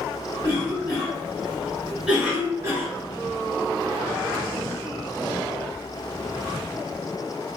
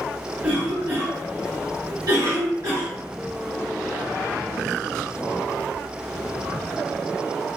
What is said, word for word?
(no speech)